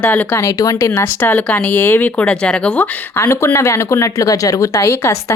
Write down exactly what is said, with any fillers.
ప్రమాదాలు కానీ ఎటువంటి నష్టాలు కానీ ఏవి కూడా జరగవు. అనుకున్నవి అనుకున్నట్లుగా జరుగుతాయి. కాస్త